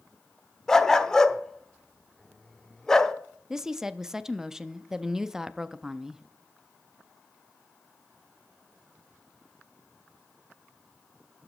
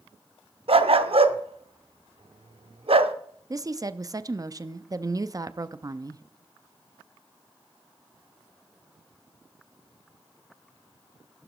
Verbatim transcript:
This he said with such emotion that a new thought broke upon me.